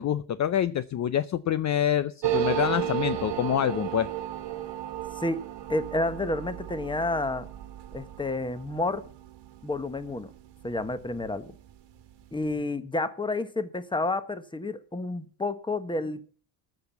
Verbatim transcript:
gusto. Creo que Enter Shibuya es su primer, su primer gran lanzamiento como álbum, pues. Sí, él anteriormente tenía este More Volumen uno, se llama el primer álbum. Y ya por ahí se empezaba a percibir un poco del